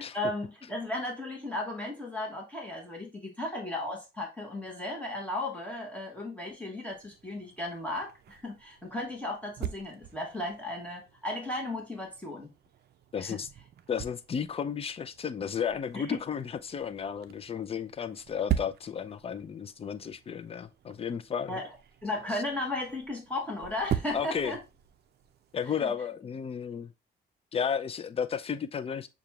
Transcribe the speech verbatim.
Ähm, das wäre natürlich 'n Argument zu sagen: „Okay, also wenn ich die Gitarre wieder auspacke und mir selber erlaube, äh, irgendwelche Lieder zu spielen, die ich gerne mag, dann könnte ich auch dazu singen.“ Das wäre vielleicht eine eine kleine Motivation. Das ist das ist die Kombi schlechthin. Das wäre eine gute Kombination, ja, wenn du schon singen kannst, ja, dazu ein noch ein Instrument zu spielen, ja, auf jeden Fall. Äh, über Können haben wir jetzt nicht gesprochen, oder? Okay. Ja gut, aber, hm, ja, ich da da fehlt die persönlich